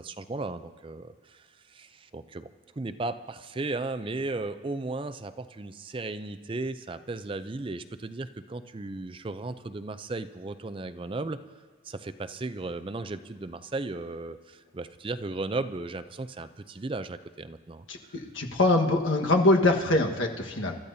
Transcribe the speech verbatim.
ce changement-là, hein, donc heu, donc heu, bon, tout n'est pas parfait, hein, mais heu, au moins ça apporte une sérénité, ça apaise la ville et je peux te dire que quand tu je rentre de Marseille pour retourner à Grenoble, ça fait passer Gre maintenant que j'ai l'habitude de Marseille, heu, bah, je peux te dire que Grenoble, heu, j'ai l'impression que c'est un petit village à côté, hein, maintenant, hein. Tu tu prends un bo un grand bol d'air frais, en fait, au final.